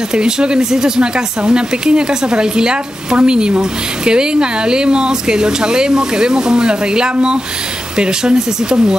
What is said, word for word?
Está bien, yo lo que necesito es una casa, una pequeña casa para alquilar por mínimo. Que vengan, hablemos, que lo charlemos, que vemos cómo lo arreglamos, pero yo necesito mudar.